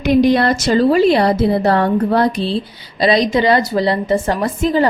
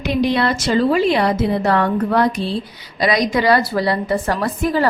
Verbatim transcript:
quit India ಚಳುವಳಿಯ ದಿನದ ಅಂಗವಾಗಿ ರೈತರ ಜ್ವಲಂತ ಸಮಸ್ಯೆಗಳ